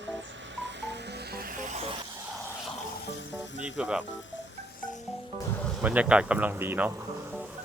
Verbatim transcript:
นี่คือแบบบรรยากาศกำลังดีเนาะ